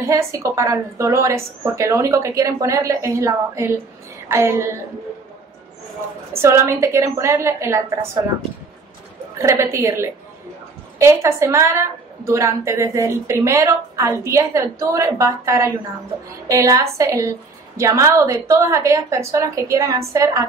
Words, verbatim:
analgésico para los dolores, porque lo único que quieren ponerle es la, el, el, solamente quieren ponerle el alprazolam. Repetirle, esta semana, durante desde el primero al diez de octubre, va a estar ayunando. Él hace el llamado de todas aquellas personas que quieran hacer